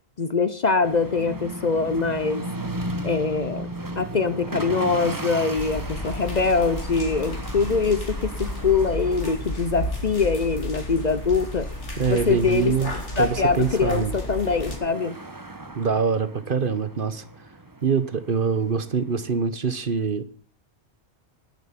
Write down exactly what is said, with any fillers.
desleixada, tem a pessoa mais é, atenta e carinhosa, e a pessoa rebelde, tudo isso que circula ele, que desafia ele na vida adulta, é, você vê ele desafiado criança também, sabe? Da hora pra caramba, nossa. E outra, eu gostei, gostei muito de assistir